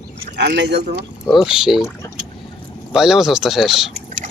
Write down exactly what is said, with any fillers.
আর নাই জল তোমার? ও সেই বাইলে মাছ অবস্থা শেষ।